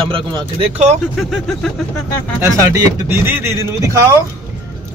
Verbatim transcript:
camera घुमा के देखो साड़ी एक दीदी दीदी नूं भी दिखाओ